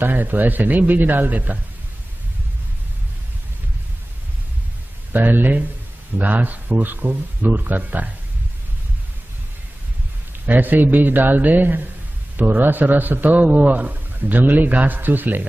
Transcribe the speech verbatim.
है तो ऐसे नहीं बीज डाल देता। पहले घास फूस को दूर करता है। ऐसे ही बीज डाल दे तो रस रस तो वो जंगली घास चूस लेगा।